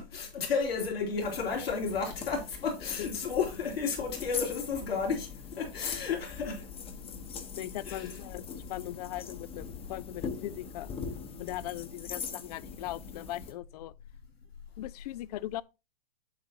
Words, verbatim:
Materiesenergie, hat schon Einstein gesagt. So esoterisch ist das gar nicht. Ich hatte mal eine spannende Unterhaltung mit einem Freund von mir, der Physiker. Und der hat also diese ganzen Sachen gar nicht geglaubt. Und da war ich immer so, du bist Physiker, du glaubst